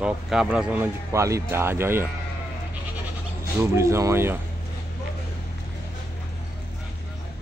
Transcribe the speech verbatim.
Só cabra zona de qualidade, olha. Dublezão aí, ó.